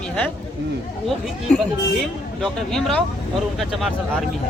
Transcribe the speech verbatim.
है वो भी भीम डॉक्टर भीमराव और उनका चमार आर्मी है।